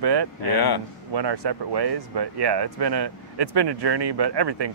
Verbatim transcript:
bit and yeah. went our separate ways. But yeah, it's been a it's been a journey, but everything